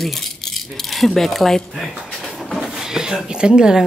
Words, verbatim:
Backlight. Itu dilarang